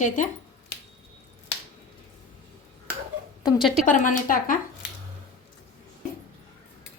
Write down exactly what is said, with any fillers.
त्या तुमच्या टिप्रमाणे टाका.